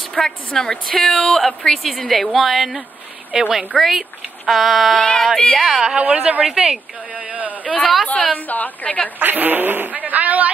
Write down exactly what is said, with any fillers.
Practice number two of preseason day one. It went great. Uh, yeah, yeah. How, what does everybody think? Yeah, yeah, yeah. It was I awesome. Love soccer. I, got, I, I like